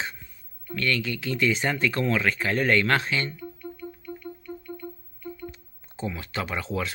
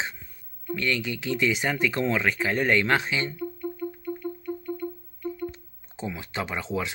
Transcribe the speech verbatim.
Miren qué, qué interesante cómo rescaló la imagen. Cómo está para jugar.